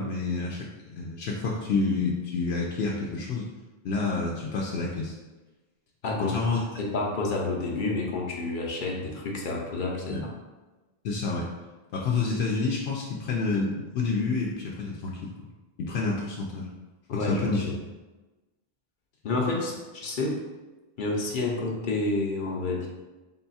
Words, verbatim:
Mais à chaque, chaque fois que tu, tu acquiers quelque chose, là, tu passes à la caisse. Ah, donc Contrairement, c'est pas imposable au début, mais quand tu achètes des trucs, c'est imposable, c'est ouais, ça? c'est ça, ouais. Par contre, aux États-Unis, je pense qu'ils prennent euh, au début et puis après, t'es tranquille, quoi. Ils prennent un pourcentage. Je crois que c'est Ouais, un peu bien sûr. différent. Mais en fait, tu sais, il y a aussi un côté, on va dire,